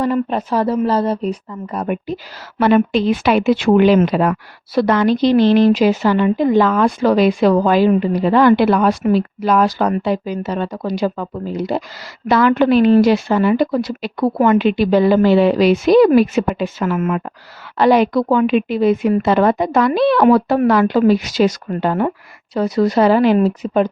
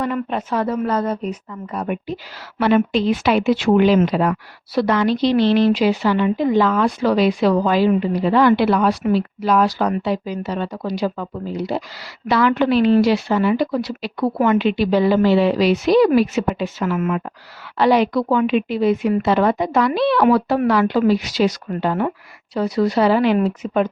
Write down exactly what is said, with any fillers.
మనం ప్రసాదం లాగా వేస్తాం కాబట్టి మనం టేస్ట్ అయితే చూడలేం కదా. సో దానికి నేనేం చేస్తానంటే లాస్ట్లో వేసే ఆయిల్ ఉంటుంది కదా, అంటే లాస్ట్ మిక్ లాస్ట్లో అంతా అయిపోయిన తర్వాత కొంచెం పప్పు మిగిలితే దాంట్లో నేను ఏం చేస్తానంటే కొంచెం ఎక్కువ క్వాంటిటీ బెల్లం మీద వేసి మిక్సీ పట్టేస్తాను అనమాట. అలా ఎక్కువ క్వాంటిటీ వేసిన తర్వాత దాన్ని మొత్తం దాంట్లో మిక్స్ చేసుకుంటాను. సో చూసారా నేను మిక్సీ పడు